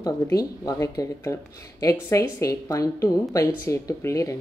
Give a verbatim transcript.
பகுதி வகைக்கெழுக்கள் exercise eight point two பயிற்சி எட்டு புள்ளி ரெண்டு